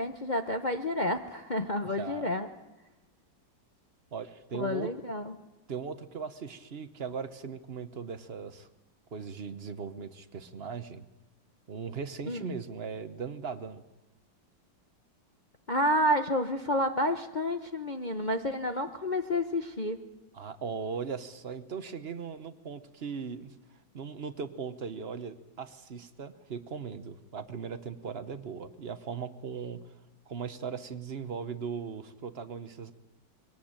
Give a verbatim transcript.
A gente já até vai direto. Vou Já. direto. Ó, tem Pô, um outro, legal. tem um outro que eu assisti, que agora que você me comentou dessas coisas de desenvolvimento de personagem, um recente Hum. mesmo, é Dandadan. Ah, já ouvi falar bastante, menino, mas eu ainda não comecei a assistir. Ah, olha só, então eu cheguei no, no ponto que. No, no teu ponto aí, olha, assista, recomendo. A primeira temporada é boa. E a forma com, como a história se desenvolve dos protagonistas